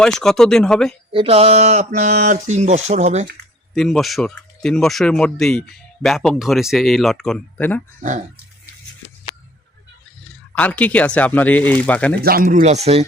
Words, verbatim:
বয়স কতদিন হবে? এটা আপনার তিন বছর হবে। তিন বছর তিন বছরের মধ্যেই ব্যাপক ধরেছে এই লটকন, তাই না? হ্যাঁ। আর কি কি আছে আপনার এই বাগানে? জামরুল আছে,